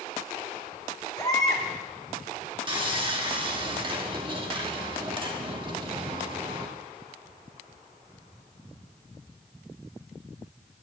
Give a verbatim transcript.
(no speech)